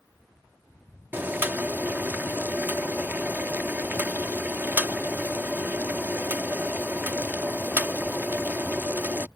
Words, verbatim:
(no speech)